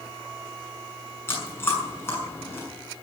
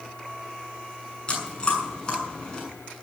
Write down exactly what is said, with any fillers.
(no speech)